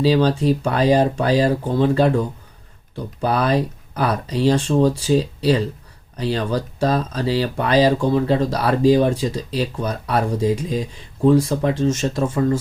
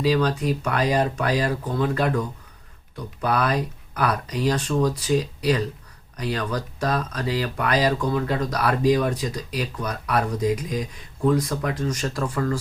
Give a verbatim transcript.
બંનેમાંથી pi R pi R common કાઢો તો પાય આર, અહીંયા શું વધશે એલ, અહીંયા વધતા અને અહીંયા પાય આર કોમન કાઢો તો આર બે વાર છે તો એક વાર આર વધે, એટલે કુલ સપાટીનું ક્ષેત્રફળનું